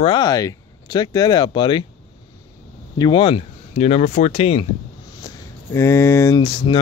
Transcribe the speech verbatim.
Right, check that out, buddy. You won. You're number fourteen. And no